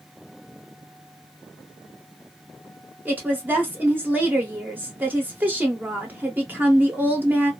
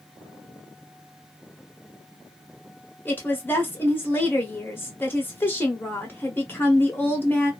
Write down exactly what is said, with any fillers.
It was thus in his later years that his fishing rod had become the old man